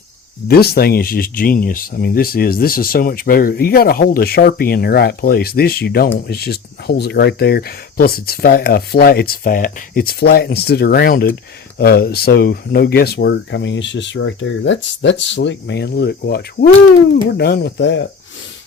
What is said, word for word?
This thing is just genius. I mean, this is this is so much better. You got to hold a Sharpie in the right place. This you don't. It just holds it right there. Plus, it's fat. Uh, flat. It's fat. It's flat instead of rounded. Uh, so no guesswork. I mean, it's just right there. That's that's slick, man. Look, watch. Woo! We're done with that.